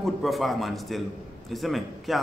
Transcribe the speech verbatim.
good performance still. You see me? Can't